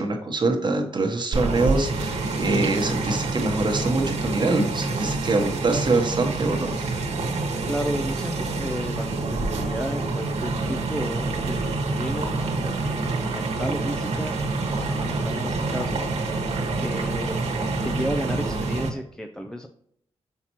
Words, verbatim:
una consulta dentro de esos torneos, eh, sentiste que mejoraste mucho tu nivel, sentiste que aumentaste bastante o no. Claro, yo siento que la competitividad en cualquier tipo de disciplina, mental o física, en este caso, que te lleva a ganar experiencia que tal vez